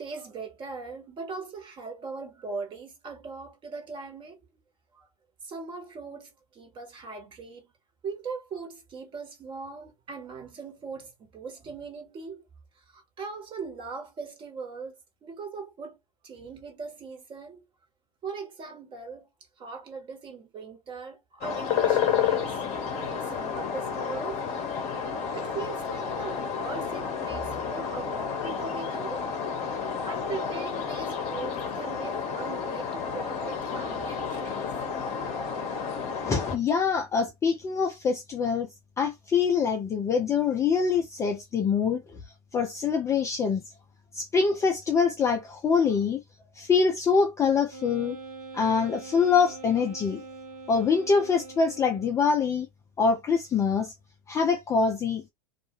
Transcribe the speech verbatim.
taste better but also help our bodies adapt to the climate. Summer fruits keep us hydrated, winter foods keep us warm, and monsoon foods boost immunity. I also love festivals because the food change with the season. For example, hot laddus in winter and fresh fruits during summer festivals. It feels like the world celebrates food according to rhythm, and preparing these foods can be a fun way to bond with family and friends. Yeah, uh, speaking of festivals, I feel like the weather really sets the mood for celebrations. Spring festivals like Holi feel so colorful and full of energy, or winter festivals like Diwali or Christmas have a cozy